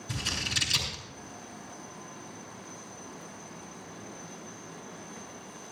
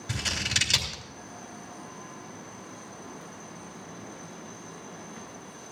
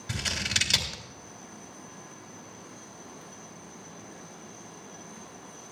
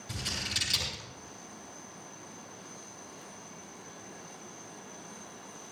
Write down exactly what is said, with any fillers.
(no speech)